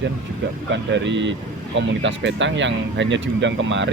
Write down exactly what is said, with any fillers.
dan juga bukan dari komunitas Petang yang hanya diundang kemarin.